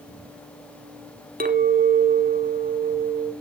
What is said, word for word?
(no speech)